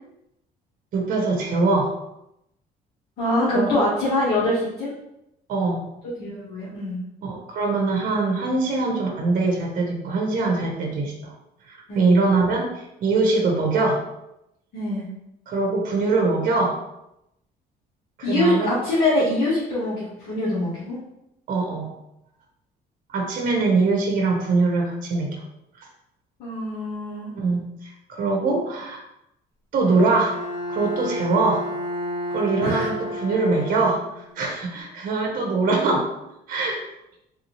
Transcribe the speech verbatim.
눕혀서 재워. 아, 그럼 또 아침 한 여덟 시쯤? 어, 또 되는 거예요? 음. 어, 그러면은 한, 한 시간 좀 안 되게 잘 때도 있고, 한 시간 잘 때도 있어. 네. 일어나면 이유식을 먹여. 네. 그러고 분유를 먹여. 그 이유, 다음에, 아침에는 이유식도 먹이고 분유도 먹이고? 어, 어. 아침에는 이유식이랑 분유를 같이 먹여. 음, 응. 그러고 또 놀아. 그러고 또 재워. 그리고 일어나면 또 분유를 먹여. 그 다음에 또 놀아.